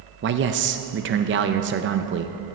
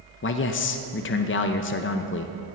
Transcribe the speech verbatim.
Why yes, returned Galliard sardonically.